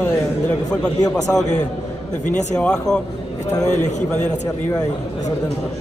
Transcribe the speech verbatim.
De, de lo que fue el partido pasado que definí hacia abajo, esta vez elegí patear hacia arriba y la suerte entró.